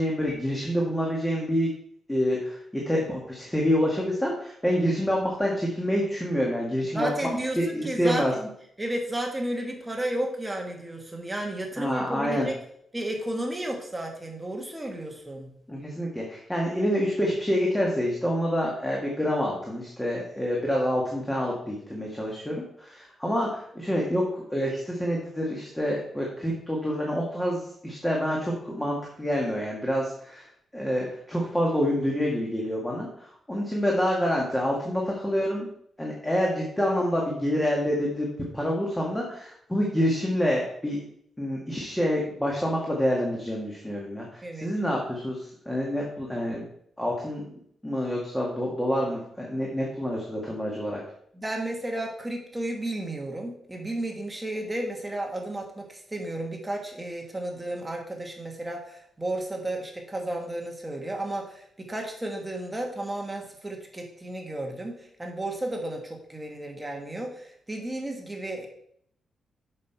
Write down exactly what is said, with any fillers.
böyle girişimde bulunabileceğim bir e, yeter seviyeye ulaşabilsem ben girişim yapmaktan çekinmeyi düşünmüyorum. Yani girişim Zaten yapmak diyorsun ki ki isteğim var. zaten evet, zaten öyle bir para yok yani diyorsun. Yani yatırım Ha, aynen. yapabilecek bir ekonomi yok zaten. Doğru söylüyorsun. Kesinlikle. Yani elime üç beş bir şey geçerse işte onunla da e, bir gram altın işte e, biraz altın falan alıp biriktirmeye çalışıyorum. Ama şöyle yok e, hisse senedidir işte böyle kriptodur hani o tarz işler bana çok mantıklı gelmiyor yani biraz e, çok fazla oyun dönüyor gibi geliyor bana. Onun için böyle daha garanti altında takılıyorum. Yani eğer ciddi anlamda bir gelir elde edebilir bir para bulursam da bunu girişimle bir m, işe başlamakla değerlendireceğimi düşünüyorum ya. Siz ne Evet. yapıyorsunuz? Yani ne, yani altın mı yoksa do- dolar mı? Ne, ne kullanıyorsunuz yatırım aracı olarak? Ben mesela kriptoyu bilmiyorum. E, bilmediğim şeye de mesela adım atmak istemiyorum. Birkaç e, tanıdığım arkadaşım mesela borsada işte kazandığını söylüyor ama birkaç tanıdığımda tamamen sıfırı tükettiğini gördüm. Yani borsa da bana çok güvenilir gelmiyor. Dediğiniz gibi